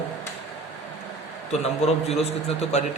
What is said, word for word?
तो number of zeros कितने, तो पॉजिटिव